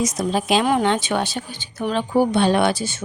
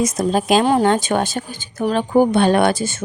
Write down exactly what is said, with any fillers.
তোমরা কেমন আছো? আশা করছি তোমরা খুব ভালো আছো।